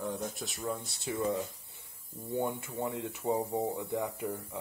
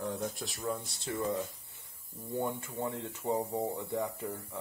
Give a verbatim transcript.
Uh, that just runs to a one twenty to twelve volt adapter. Uh,